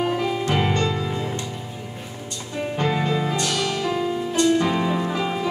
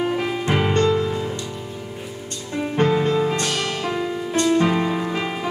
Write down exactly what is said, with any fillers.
(no speech)